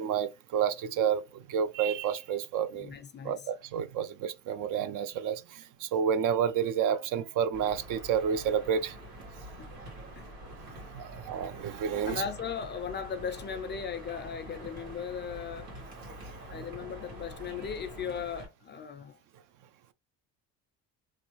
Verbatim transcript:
My class teacher gave prize first prize for me Nice, for nice. that. So it was the best memory, and as well as so whenever there is an absent for math teacher, we celebrate and we feel And also inspired. uh, one of the best memory I got, I can remember. Uh, I remember the best memory. If you are uh,